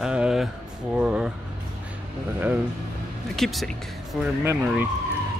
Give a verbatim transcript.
uh, for uh, a keepsake, for a memory.